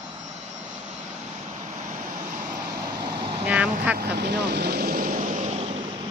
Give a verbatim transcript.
งามคักค่ะพี่น้อง